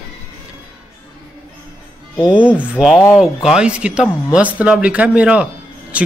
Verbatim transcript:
ओ वाह गाइस, कितना मस्त नाम लिखा है मेरा।